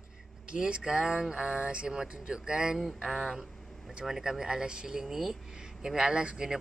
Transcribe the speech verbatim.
Okey, sekarang uh, saya mau tunjukkan uh, macam mana kami alas shilling ni. Kami alas guna